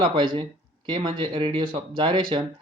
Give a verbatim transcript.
पाहिजे. के म्हणजे radius of gyration